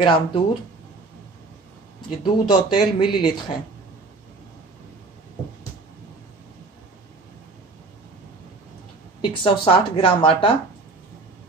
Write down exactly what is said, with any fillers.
ग्राम दूध, ये दूध और तेल मिलीलीटर है। एक सौ साठ ग्राम आटा,